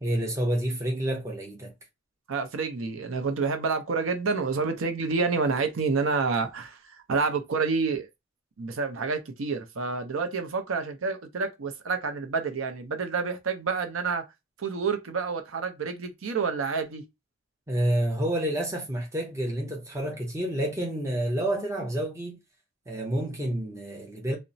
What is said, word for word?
هي الإصابة دي في رجلك ولا إيدك؟ ها، في رجلي. انا كنت بحب العب كوره جدا، واصابه رجلي دي يعني منعتني ان انا العب الكوره دي بسبب حاجات كتير. فدلوقتي بفكر، عشان كده قلت لك واسالك عن البدل. يعني البدل ده بيحتاج بقى ان انا فوت وورك بقى واتحرك برجلي كتير ولا عادي؟ آه، هو للأسف محتاج إن أنت تتحرك كتير، لكن آه، لو هتلعب زوجي آه، ممكن آه، اللي